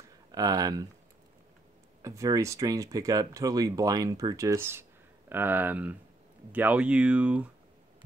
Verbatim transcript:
Um, a very strange pickup, totally blind purchase. Um, Galju